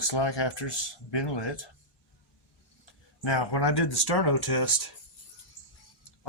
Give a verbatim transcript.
Looks like after it's been lit. Now, when I did the sterno test,